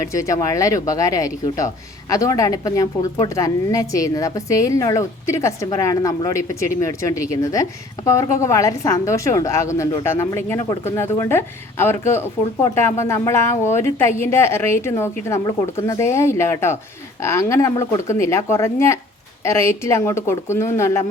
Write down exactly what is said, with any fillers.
മേടിച്ച് വെച്ചാൽ വളരെ ഉപകാരമായിരിക്കും കേട്ടോ. അതുകൊണ്ടാണ് ഇപ്പം ഞാൻ ഫുൾ പോട്ട് തന്നെ ചെയ്യുന്നത്. അപ്പോൾ സെയിലിനുള്ള ഒത്തിരി കസ്റ്റമറാണ് നമ്മളോട് ഇപ്പോൾ ചെടി മേടിച്ചുകൊണ്ടിരിക്കുന്നത്. അപ്പോൾ അവർക്കൊക്കെ വളരെ സന്തോഷം ആകുന്നുണ്ട് കേട്ടോ. നമ്മളിങ്ങനെ കൊടുക്കുന്നത് കൊണ്ട് അവർക്ക് ഫുൾ പോട്ടാകുമ്പോൾ നമ്മൾ ആ ഒരു തൈയിൻ്റെ റേറ്റ് നോക്കിയിട്ട് നമ്മൾ കൊടുക്കുന്നതേ ഇല്ല കേട്ടോ. അങ്ങനെ നമ്മൾ കൊടുക്കുന്നില്ല, കുറഞ്ഞ റേറ്റിൽ അങ്ങോട്ട് കൊടുക്കുന്നു എന്നുള്ള